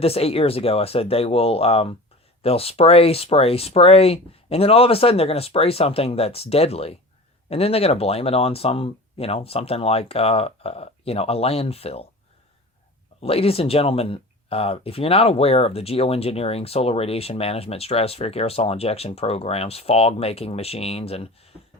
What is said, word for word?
this eight years ago. I said they will, um, they'll spray, spray, spray, and then all of a sudden they're going to spray something that's deadly, and then they're going to blame it on some, you know, something like, uh, uh, you know, a landfill. Ladies and gentlemen, uh, if you're not aware of the geoengineering, solar radiation management, stratospheric aerosol injection programs, fog making machines, and